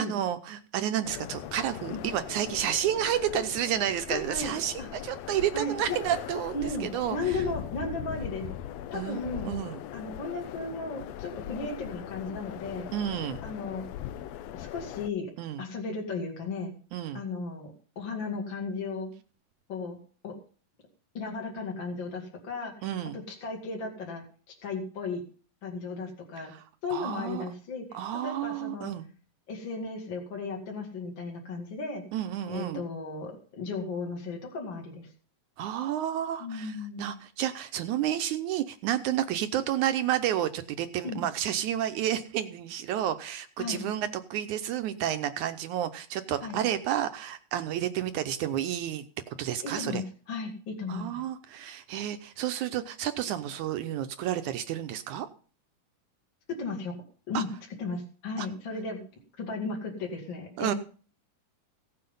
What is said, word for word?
あの、あれなんですか、カラフル、今最近写真が入ってたりするじゃないですか。写真はちょっと入れたくないなって思うんですけど。何でも、何でもありで、多分、うん、あの翻訳のちょっとクリエイティブな感じなので、うん、あの少し遊べるというかね、うん、あのお花の感じをこうお柔らかな感じを出すとか、うん、あと機械系だったら機械っぽい感じを出すとか、そういうのもありだし、例えばその、うん、エスエヌエス でこれやってますみたいな感じで、うんうんうん、えっと、情報を載せるとかもありです。ああ、な、じゃあ、その名刺になんとなく人となりまでをちょっと入れてみ、まあ写真は入れないにしろ、こう自はい。分が得意ですみたいな感じもちょっとあはい。れば、あの、入れてみたりしてもいいってことですか、いいとそれ？思います。はい。いいと思います。ああ、えー、そうすると、佐藤さんもそういうのを作られたりしてるんですか？作ってますよ。うん、あ、作ってます。はい。それで配りまくってですね。うん。